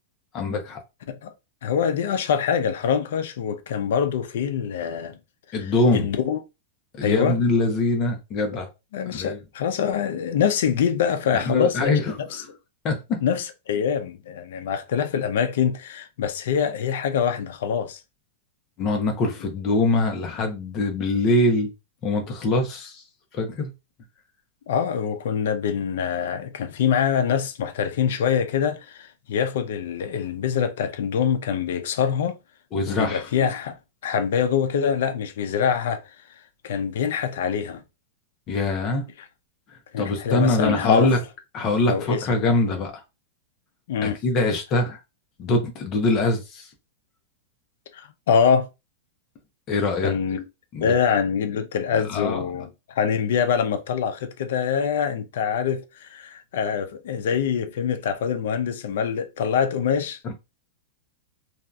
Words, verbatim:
عندك حق. هو دي اشهر حاجه الحرنكش، وكان برضو في ال- الدوم. الدوم. يا ابن ايوه. الذين جدع. مش أيوة. خلاص، هو نفس الجيل بقى، احنا فخلاص يعني ايوه. نفس نفس الايام يعني، مع اختلاف الاماكن، بس هي هي حاجه واحده خلاص. نقعد ناكل في الدومة لحد بالليل وما تخلص، فاكر؟ اه، وكنا بن كان في معانا ناس محترفين شويه كده، ياخد ال- البذره بتاعت الدوم كان بيكسرها، وبيبقى وازرعها. فيها ح- حبايه جوه كده، لا مش بيزرعها، كان بينحت عليها. يا كان طب ينحت عليها استنى، ده مثلا انا هقول حرف لك هقول لك او فقرة اسم. جامدة بقى. مم. اكيد عشتها. دود دود الأز. اه، ايه رأيك؟ كان ده هنجيب لوت الأز اه. وهنبيع بقى لما تطلع خيط كده، يا انت عارف. آه زي فيلم بتاع فؤاد المهندس لما قال طلعت قماش.